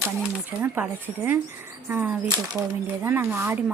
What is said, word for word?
பண்ணி முடிச்சதும் படைச்சிட்டு வீட்டுக்கு போக வேண்டியதான். நாங்கள் ஆடி